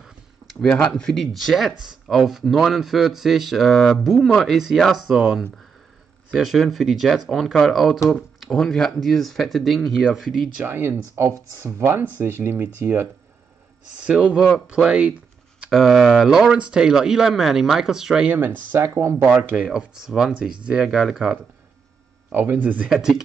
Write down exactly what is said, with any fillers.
Wir hatten für die Jets auf neunundvierzig äh, Boomer Esiason. Sehr schön für die Jets, On-Card-Auto. Und wir hatten dieses fette Ding hier für die Giants auf zwanzig limitiert. Silver Plate. Äh, Lawrence Taylor, Eli Manning, Michael Strahan und Saquon Barkley auf zwanzig. Sehr geile Karte. Auch wenn sie sehr dick